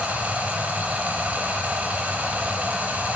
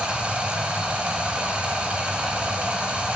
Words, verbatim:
(no speech)